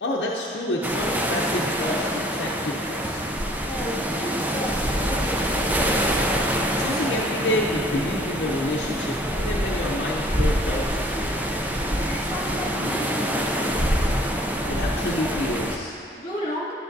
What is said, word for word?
Oh, that's true. It's not passive but active. Choosing every day to believe in the relationship, even when your mind feels lost. It absolutely is.